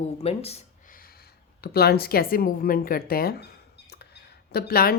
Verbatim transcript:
Movements. तो plants कैसे movement करते हैं? The plant